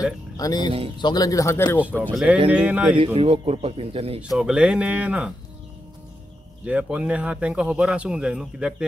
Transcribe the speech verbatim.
आनी सगळ्यांचे हाते रिवोक सगळे नेना रिवोक करपाक तेंच्यांनी सगळे नेना जे पोन्ने आहा तांकां खबर आसूंक जाय न्हू कित्याक